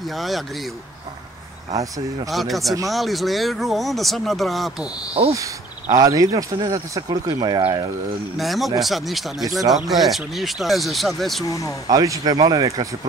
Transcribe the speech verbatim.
jaja griju. A sad jedino što ne znaš... A kad se mali zležu, onda sam nadrapao. Uf! A jedino što ne znate sad koliko ima jaja? Ne mogu sad ništa, ne gledam, neću ništa. Sad već su ono... A vi ćete malene kad se